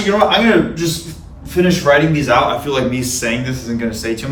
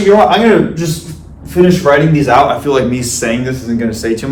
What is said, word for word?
You know what? I'm going to just finish writing these out. I feel like me saying this isn't going to say too much.